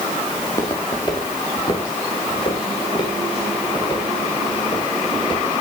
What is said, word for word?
(no speech)